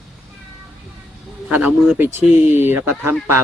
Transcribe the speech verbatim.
ท่านเอามือไปชี้แล้วก็ทำปาก